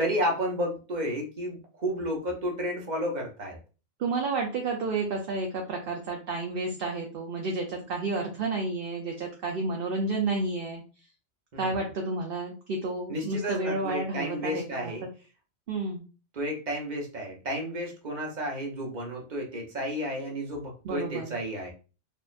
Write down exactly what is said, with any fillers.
तरी आपण बघतोय, की खूप लोकं तो ट्रेंड फॉलो करतायत. तुम्हाला वाटते का तो एक असा एका प्रकारचा टाईम वेस्ट आहे तो? म्हणजे ज्याच्यात काही अर्थ नाहीये, ज्याच्यात काही मनोरंजन नाहीये. काय हं. वाटतं तुम्हाला, की तो नुसता निश्चितच ना, वेळ तो वाया एक टाईम घालवत आहे वेस्ट का आहे. असं? हं, तो एक टाईम वेस्ट आहे. टाईम वेस्ट कोणाचा आहे? जो बनवतोय त्याचाही आहे आणि जो बघतोय बरोबर. त्याचाही आहे.